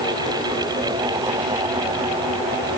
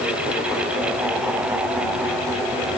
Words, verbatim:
(no speech)